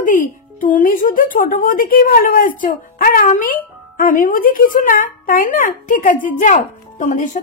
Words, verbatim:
বৌদি, তুমি শুধু ছোট বৌদিকেই ভালোবাসছো, আর আমি আমি বুঝি কিছু না, তাই না? ঠিক আছে, যাও, তোমাদের